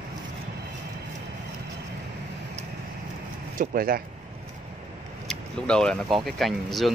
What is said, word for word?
Trục này ra. Lúc đầu là nó có cái cành dương